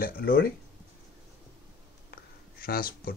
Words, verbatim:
lorry transport